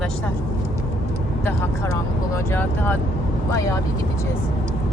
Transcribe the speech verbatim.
Arkadaşlar daha karanlık olacak. Daha bayağı bir gideceğiz.